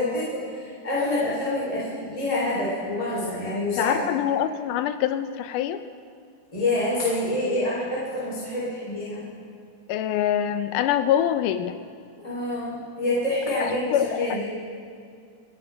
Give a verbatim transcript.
أغلب أفلام الأخير ليها هدف ومغزى يعني انت عارفة ان مساعدة. هو اصلا عمل كذا مسرحية. ياه، زي إيه إيه أكتر مسرحية بتحبيها؟ آم، انا وهو وهي. آه، هي بتحكي عن إيه المسرحية دي؟